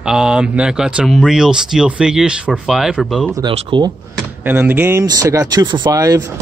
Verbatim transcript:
Um, then I got some real steel figures for five or both. That was cool. And then the games, I got two for five.